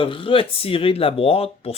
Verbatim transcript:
retirer de la boîte pour